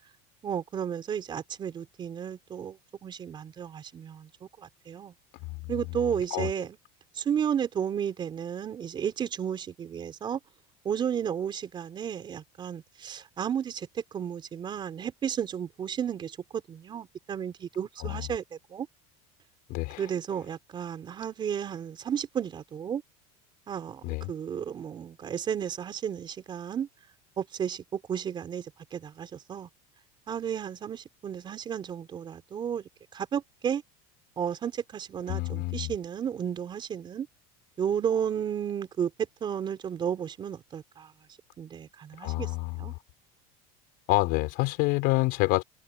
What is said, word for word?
어 그러면서 이제 아침에 루틴을 또 조금씩 만들어 가시면 좋을 것 같아요. 그리고 음. 또 어 이제 수면에 도움이 되는 이제 일찍 주무시기 위해서 오전이나 오후 시간에 약간 아무리 재택근무지만 햇빛은 좀 보시는 게 좋거든요. 비타민 D도 어 흡수하셔야 되고. 네. 그래서 약간 하루에 한 삼십 분이라도 아 네. 그 뭔가 에스엔에스 하시는 시간 없애시고 그 시간에 이제 밖에 나가셔서 하루에 한 삼십 분에서 한 시간 정도라도 이렇게 가볍게 어 산책하시거나 좀 음. 뛰시는 운동하시는 요런 그 패턴을 좀 넣어 보시면 어떨까 싶은데 가능하시겠어요? 아. 아 네. 사실은 제가